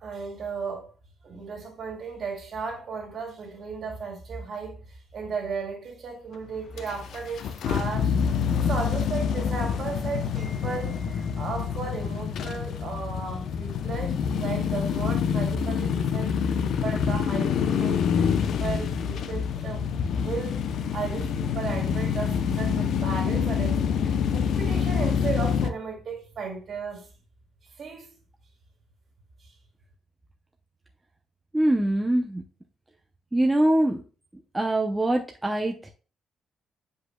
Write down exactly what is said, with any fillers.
and uh, disappointing that sharp contrast between the festive hype and the reality check immediately after it are it's almost like December said people uh, for emotional uh, weakness that does not magically listen but the hype well it uh, will Irish people admit the season with balance and expectation instead of cinematic fantasies. Hmm. You know, uh, what I